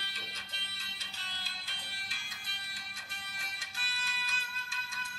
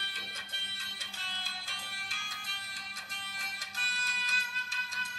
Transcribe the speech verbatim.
(no speech)